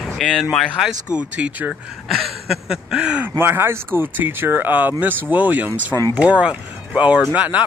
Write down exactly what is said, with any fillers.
And my high school teacher, my high school teacher, uh, Miss Williams from Bora, or not, not